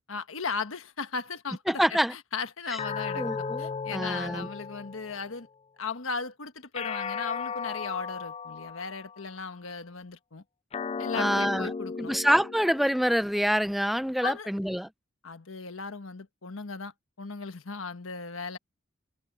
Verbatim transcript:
ஆ இல்ல அது அது நம்ம தான் அது நம்ம தான் எடுக்கணும். ஏன்னா ஆ. நம்மளுக்கு வந்து அது அவங்க அது குடுத்துட்டு போயிடுவாங்க. ஏன்னா அவங்களுக்கும் நெறைய ஆர்டர் இருக்கும் இல்லையா? வேற இடத்துலலாம் அவங்க அது வந்திருக்கும். எல்லா ஆ இடத்துலயும் போய் இப்ப குடுக்கணும். சாப்பாடு பரிமாறுறது யாருங்க? ஆண்களா? அது பெண்களா? அது எல்லாரும் வந்து பொண்ணுங்க தான். பொண்ணுங்களுக்கு தான் அந்த வேல.